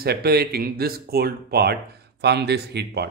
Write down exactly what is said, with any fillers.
separating this cold part from this heat part.